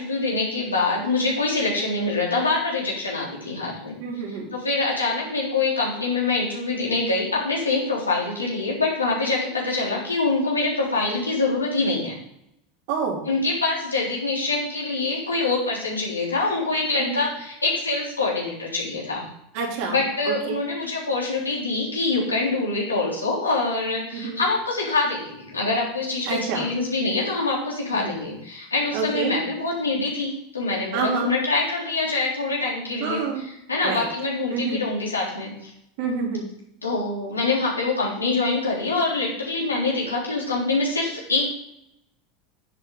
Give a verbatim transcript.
Interview देने के बाद मुझे कोई सिलेक्शन नहीं मिल रहा था, बार-बार रिजेक्शन आ रही थी हाथ में। हुँ, हुँ, हुँ। तो फिर अचानक मेरे को एक कंपनी में मैं इंटरव्यू देने गई अपने सेम प्रोफाइल के लिए, बट वहाँ पे जाके पता चला कि उनको मेरे प्रोफाइल की ज़रूरत ही नहीं है। ओह! उनके पास डेजिग्नेशन के लिए कोई और पर्सन चाहिए था, उनको एक हुँ, लड़का, हुँ। एक सेल्स कोऑर्डिनेटर चाहिए था। अच्छा, बट ओके। उन्होंने मुझे अपॉर्च्युनिटी दी कि you can do it also, और हुँ, हुँ। हम आपको सिखा देंगे। अगर आपको इस चीज़ का अच्छा। एक्सपीरियंस भी नहीं है तो हम आपको सिखा हुँ, देंगे। एंड उस समय ओके। मैं भी बहुत नीडी थी, तो मैंने हाँ, बोला क्यों हाँ। ना ट्राई कर लिया जाए थोड़े टाइम के लिए, हाँ, है ना? राइट। बाकी मैं हुँ, ढूँढती भी हुँ। रहूँगी साथ में। हुँ, हुँ, हुँ। तो मैंने वहाँ पे वो कंपनी जॉइन करी और लिटरली मैंने देखा कि उस कंपनी में सिर्फ एक